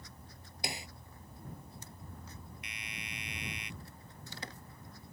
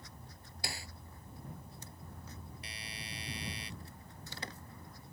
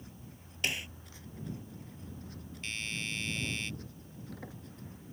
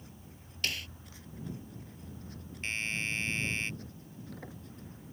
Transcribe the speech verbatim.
(no speech)